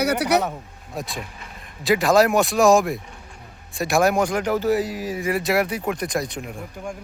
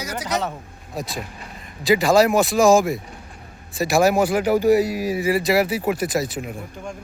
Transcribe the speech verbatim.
আচ্ছা, যে ঢালাই মশলা হবে সেই ঢালাই মশলাটাও তো এই রেলের জায়গাতেই করতে চাইছো না?